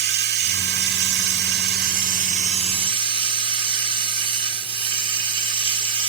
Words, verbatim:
(no speech)